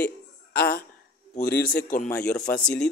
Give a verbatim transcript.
a pudrirse con mayor facilidad.